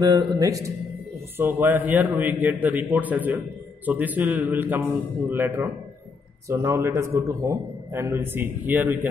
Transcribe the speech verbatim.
The next, so here we get the reports as well. So this will will come later on. So now let us go to home and we'll see. Here we can